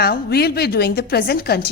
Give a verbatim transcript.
Now we'll be doing the present continuous.